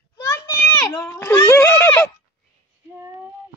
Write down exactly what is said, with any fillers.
Money!